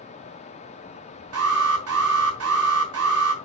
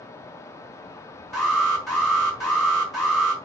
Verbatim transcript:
(no speech)